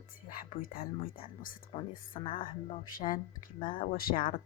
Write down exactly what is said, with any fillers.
يحبوا يتعلموا يتعلموا صدقوني الصنعة هما وشان كيما واش يعرض